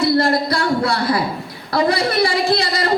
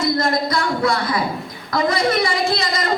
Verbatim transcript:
लड़का हुआ है और वही लड़की अगर